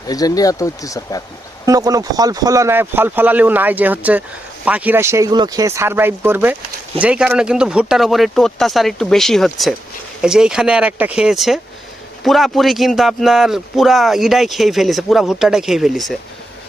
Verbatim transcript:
এই জন্যই এত অত্যাচার পাখি। অন্য কোনো ফল ফলও নাই, ফল ফলালেও নাই যে হচ্ছে পাখিরা সেইগুলো খেয়ে সারভাইভ করবে, যেই কারণে কিন্তু ভুট্টার ওপর একটু অত্যাচার একটু বেশি হচ্ছে। এই যে এইখানে আর একটা খেয়েছে, পুরাপুরি কিন্তু আপনার পুরা ইডাই খেয়ে ফেলেছে, পুরা ভুট্টাটাই খেয়ে ফেলেছে।